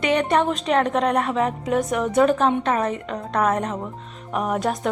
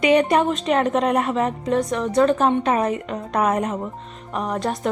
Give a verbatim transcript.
ते त्या गोष्टी ॲड करायला हव्यात. प्लस जड काम टाळाय टाळायला हवं. जास्त